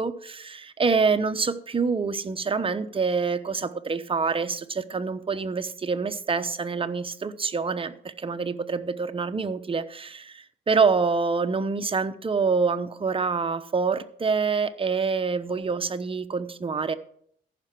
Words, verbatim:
e non so più sinceramente cosa potrei fare. Sto cercando un po' di investire in me stessa, nella mia istruzione, perché magari potrebbe tornarmi utile, però non mi sento ancora forte e vogliosa di continuare.